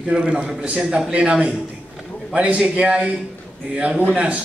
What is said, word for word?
Creo que nos representa plenamente. Me parece que hay eh, algunas